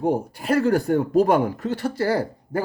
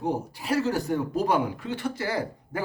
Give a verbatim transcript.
잘 그렸어요. 모방은. 그리고 첫째, 내가